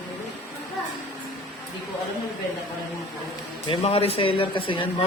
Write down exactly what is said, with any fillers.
Hindi ko alam, nabibenta pa rin yung po. May mga reseller kasi yan.